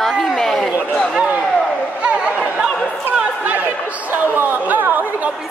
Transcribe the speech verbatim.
Oh, he mad. No response, I get to show up. Oh, he gonna be